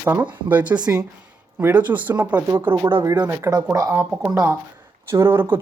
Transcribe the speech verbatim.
తాను దయచేసి వీడియో చూస్తున్న ప్రతి ఒక్కరు కూడా వీడియోని ఎక్కడా కూడా ఆపకుండా చివరి వరకు